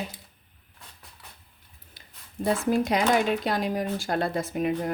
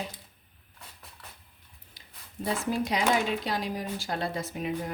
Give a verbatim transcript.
दस मिनट है राइडर के आने में और इंशाल्लाह दस मिनट में